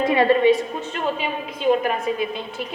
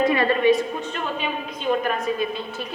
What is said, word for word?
नज़र वेस्ट कुछ जो होते हैं वो किसी और तरह से देते हैं, ठीक है।